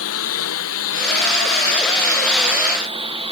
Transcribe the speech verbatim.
(no speech)